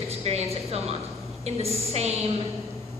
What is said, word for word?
experience at Philmont in the same